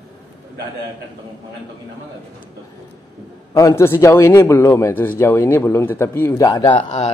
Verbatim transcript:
Udah ada kantong mengantongi nama nggak? Oh, untuk sejauh ini belum ya, untuk sejauh ini belum, tetapi udah ada uh,